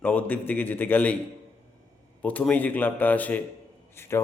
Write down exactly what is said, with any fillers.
নবদ্বীপ থেকে যেতে গেলেই প্রথমেই যে ক্লাবটা আসে সেটা